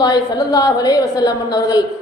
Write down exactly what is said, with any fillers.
ஸல்லல்லாஹு அலைஹி வஸல்லம் அவர்கள்